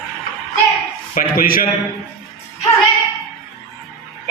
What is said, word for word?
पंच position